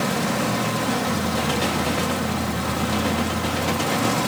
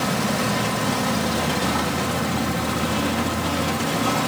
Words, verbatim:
(no speech)